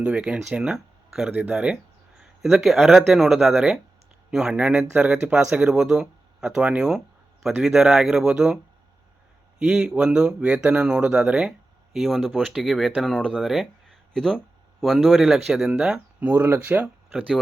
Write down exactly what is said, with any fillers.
ಒಂದು ವೇಕೆನ್ಸಿಯನ್ನು ಕರೆದಿದ್ದಾರೆ. ಇದಕ್ಕೆ ಅರ್ಹತೆ ನೋಡೋದಾದರೆ ನೀವು ಹನ್ನೆರಡನೇ ತರಗತಿ ಪಾಸಾಗಿರ್ಬೋದು ಅಥವಾ ನೀವು ಪದವೀಧರ ಆಗಿರ್ಬೋದು. ಈ ಒಂದು ವೇತನ ನೋಡೋದಾದರೆ ಈ ಒಂದು ಪೋಸ್ಟಿಗೆ ವೇತನ ನೋಡೋದಾದರೆ ಇದು ಒಂದೂವರೆ ಲಕ್ಷದಿಂದ ಮೂರು ಲಕ್ಷ ಪ್ರತಿ